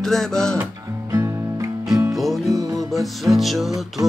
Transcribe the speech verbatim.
Treba i poljubac srećo tvoj.